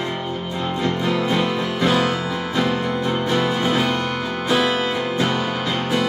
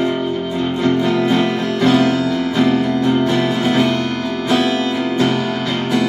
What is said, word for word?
(no speech)